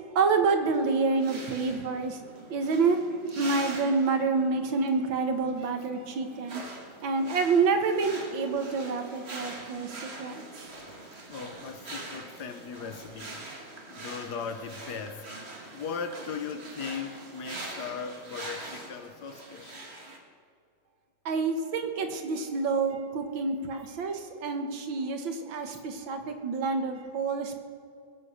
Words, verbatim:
All about the layering of flavors, isn't it? My grandmother makes an incredible butter chicken, and I've never been able to replicate her secrets. Oh, a secret family recipe. Those are the best. What do you think makes our butter chicken so special? I think it's the slow cooking process, and she uses a specific blend of whole